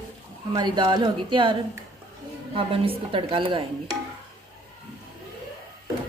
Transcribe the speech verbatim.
हमारी दाल होगी तैयार। अब हम इसको तड़का लगाएंगे।